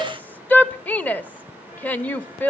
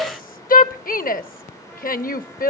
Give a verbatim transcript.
Mister Penis, can you fill